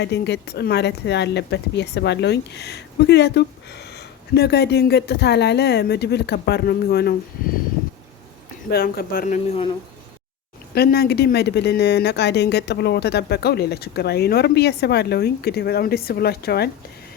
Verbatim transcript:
ድንገጥ ማለት አለበት ብዬ አስባለሁኝ። ምክንያቱም ነጋ ድንገጥ ታላለ መድብል ከባድ ነው የሚሆነው፣ በጣም ከባድ ነው የሚሆነው እና እንግዲህ መድብልን ነቃ ድንገጥ ብሎ ተጠበቀው ሌላ ችግር አይኖርም ብዬ አስባለሁኝ። እንግዲህ በጣም ደስ ብሏቸዋል።